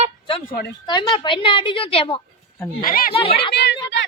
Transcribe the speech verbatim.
ચમ છોડે તમે મારા ભાઈ ના આડી જો તેમાં અરે છોડી મેલ